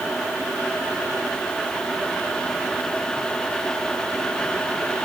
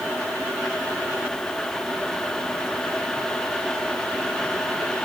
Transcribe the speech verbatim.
(no speech)